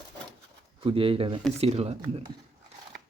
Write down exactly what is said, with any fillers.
പുതിയ ഇലവൻ സീരിയലാണ് ഇത്.